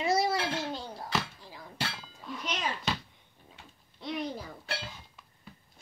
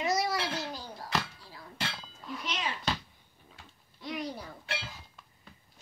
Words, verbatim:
I really want to be Mango. I know. You can't. I know.